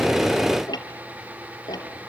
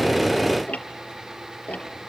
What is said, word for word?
(no speech)